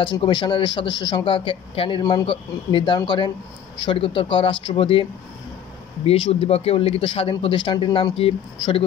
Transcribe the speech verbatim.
নির্বাচন কমিশনারের সদস্য সংখ্যা কে নির্মাণ নির্ধারণ করেন? সঠিক উত্তর ক রাষ্ট্রপতি। বিশ উদ্দীপকে উল্লেখিত স্বাধীন প্রতিষ্ঠানটির নাম কি? সঠিক